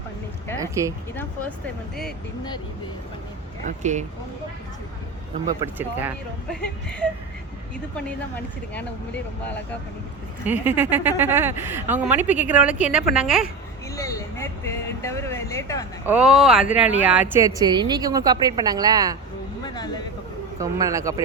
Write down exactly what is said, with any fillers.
பண்ணிருக்கேன். ஓகே, இதான் first time வந்து டின்னர் இது பண்ணிருக்கேன். ஓகே, ரொம்ப பிடிச்சிருக்கா? ரொம்ப இது பண்ணி தான் மன்னிச்சிருங்க. ஆனால் உண்மையிலேயே ரொம்ப அழகாக பண்ணிக்கிட்டு அவங்க மன்னிப்பு கேட்குறவளுக்கு என்ன பண்ணாங்க? இல்லை இல்லை நேற்று ரெண்டு அவர் லேட்டாக வந்தாங்க. ஓ அதனாலயா? சரி சரி. இன்னைக்கு உங்களுக்கு கோஆப்ரேட் பண்ணாங்களா? ரொம்ப நல்லாவே ரொம்ப நல்லா கோஆப்ரேட்